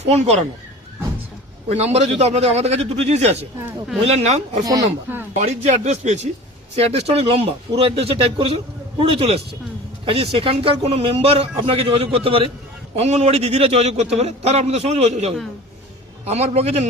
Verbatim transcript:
Phone করানো। ওই নাম্বারে যদি আপনাদের আমাদের কাছে দুটো জিনিস আছে, মহিলার নাম আর ফোন নাম্বার। বাড়ির যে অ্যাড্রেস পেয়েছি সেই অ্যাড্রেসটা অনেক লম্বা, পুরো অ্যাড্রেসটা টাইপ করেছে, পুরোটাই চলে আসছে। কাজে সেখানকার কোনো মেম্বার আপনাকে যোগাযোগ করতে পারে, অঙ্গনওয়াড়ি দিদিরা যোগাযোগ করতে পারে, তারা আপনাদের সঙ্গে যোগাযোগ। আমার ব্লকে যে